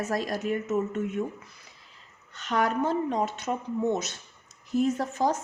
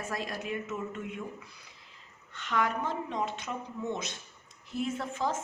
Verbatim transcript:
as I earlier told to you. Harmon Northrop Morse, he is the first